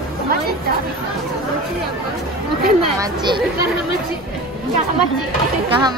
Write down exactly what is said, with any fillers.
町ってある？町やんか。わかんない。町。ガハ町。ガハ町。ガハ町。